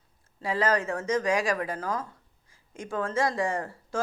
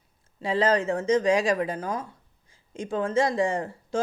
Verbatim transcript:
நல்லா இதை வந்து வேக விடணும். இப்போ வந்து அந்த